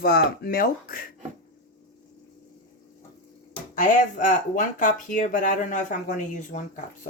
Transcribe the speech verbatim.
uh, milk. I have uh, one cup here, but I don't know if I'm going to use one cup. So